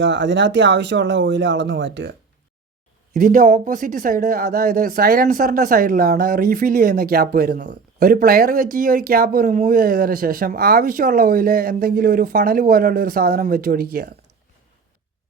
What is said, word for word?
അതിനകത്ത് ആവശ്യമുള്ള ഓയിൽ അളന്ന് മാറ്റുക. ഇതിൻ്റെ ഓപ്പോസിറ്റ് സൈഡ്, അതായത് സൈലൻസറിൻ്റെ സൈഡിലാണ് റീഫിൽ ചെയ്യുന്ന ക്യാപ്പ് വരുന്നത്. ഒരു പ്ലെയർ വെച്ച് ഈ ഒരു ക്യാപ്പ് റിമൂവ് ചെയ്തതിന് ശേഷം ആവശ്യമുള്ള ഓയിൽ എന്തെങ്കിലും ഒരു ഫണൽ പോലുള്ള ഒരു സാധനം വെച്ച് ഒഴിക്കുക.